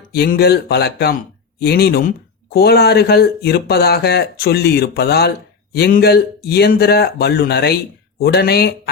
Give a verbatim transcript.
எங்கள் வழக்கம். எனினும் கோளாறுகள் இருப்பதாக சொல்லியிருப்பதால் எங்கள் இயந்திர வல்லுநரை உடனே